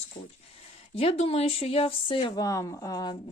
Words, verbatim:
Я думаю, що я все вам